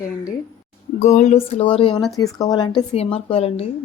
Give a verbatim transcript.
చేయండి. Gold silver ఏమైనా తీసుకోవాలంటే సీఎంఆర్కి వెళ్ళండి.